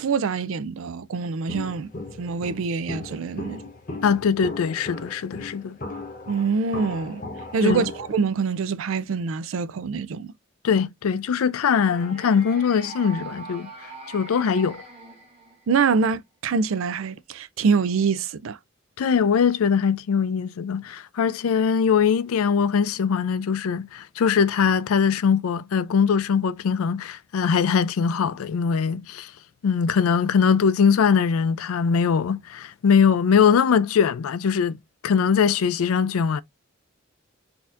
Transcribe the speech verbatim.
复杂一点的功能吗？像什么 V B A 呀、之类的那种？啊，对对对，是的，是的，是的，哦，那如果其他部门可能就是 Python 啊、Circle 那种了。对对，就是看看工作的性质吧，就就都还有。那那看起来还挺有意思的。对，我也觉得还挺有意思的，而且有一点我很喜欢的就是，就是他他的生活呃工作生活平衡呃还还挺好的，因为嗯可能可能读精算的人他没有没有没有那么卷吧，就是可能在学习上卷完。